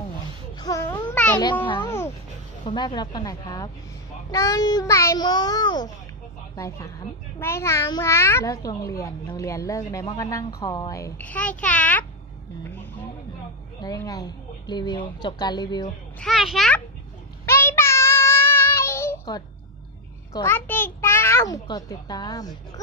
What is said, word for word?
ของบ่ายโมงคุณแม่ไปรับตอนไหนครับตอนบ่ายโมงบ่ายสามบ่ายสามครับเลิกโรงเรียนโรงเรียนเลิกในม่อก็นั่งคอยใช่ครับแล้วยังไงรีวิวจบการรีวิวใช่ครับบ๊ายบายกดกดติดตามกดติดตาม